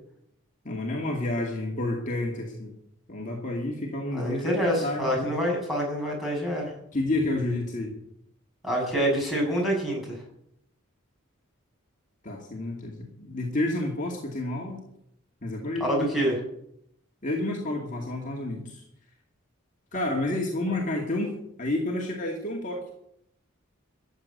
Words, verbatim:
Não, mas não é uma viagem importante, assim. Então dá pra ir, ficar um Aí não dia e interessa. voltar e Fala que não voltar. vai, fala que não vai estar e já era. Que dia que é o jiu-jitsu aí? Aqui é de segunda a quinta. Tá, segunda, terça. De terça eu não posso, porque eu tenho aula. Mas é por aí. Fala do quê? É de uma escola que eu faço lá nos Estados Unidos. Cara, mas é isso, vamos marcar então. Aí quando eu chegar aí, tu dá um toque.